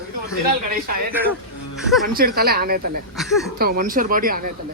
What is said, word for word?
ಇದು ಒರಿಜಿನಲ್ ಗಣೇಶ ಮನುಷ್ಯರ ತಲೆ ಆನೆ ತಲೆ ಅಥವಾ ಮನುಷ್ಯರ ಬಾಡಿ ಆನೆ ತಲೆ.